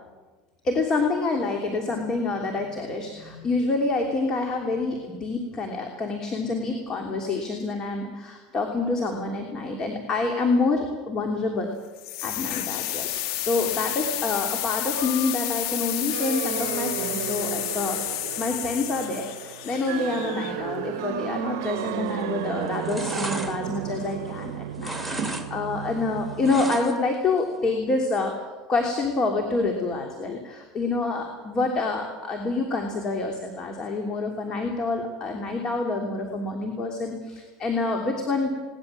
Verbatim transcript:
It is something I like. It is something uh, that I cherish. Usually I think I have very deep conne- connections and deep conversations when I'm talking to someone at night, and I am more vulnerable at night as well. So that is uh, a part of me that I can only say in front of my friends. So if uh, my friends are there, then only I'm a night owl. If uh, they are not present, then I would uh, rather sleep as much as I can at night. Uh, and uh, you know, I would like to take this uh, question forward to Ritu as well. You know, uh, what uh, uh, do you consider yourself as? Are you more of a night owl, a night owl, or more of a morning person? And uh, which one